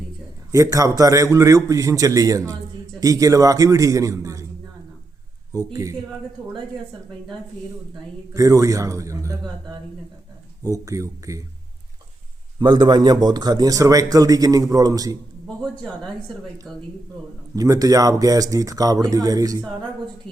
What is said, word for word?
ਇੱਕ ਹਫ਼ਤਾ ਰੈਗੂਲਰ ਇਹ ਪੋਜੀਸ਼ਨ ਚੱਲੀ ਜਾਂਦੀ, ਟੀਕੇ ਲਵਾ ਕੇ ਵੀ ਠੀਕ ਨਹੀਂ ਹੁੰਦੇ ਸੀ। ਓਕੇ, ਟੀਕੇ ਲਵਾ ਕੇ ਥੋੜਾ ਜਿਹਾ ਅਸਰ ਪੈਂਦਾ, ਫਿਰ ਉਦਾਂ ਹੀ ਫਿਰ ਉਹੀ ਹਾਲ ਹੋ ਜਾਂਦਾ ਲਗਾਤਾਰ ਹੀ ਲਗਾਤਾਰ। ਓਕੇ ਓਕੇ, ਮਤਲਬ ਦਵਾਈਆਂ ਬਹੁਤ ਖਾਧੀਆਂ। ਸਰਵਾਈਕਲ ਦੀ ਕਿੰਨੀ ਕੁ ਪ੍ਰੋਬਲਮ ਸੀ? ਬਹੁਤ ਜ਼ਿਆਦਾ ਹੀ ਸਰਵਾਈਕਲ ਦੀ ਪ੍ਰੋਬਲਮ, ਜਿਵੇਂ ਤੇਜ਼ਾਬ ਗੈਸ ਦੀ, ਥਕਾਵਟ ਦੀ ਕਹਿ ਰਹੀ ਸੀ, ਸਾਰਾ ਕੁਝ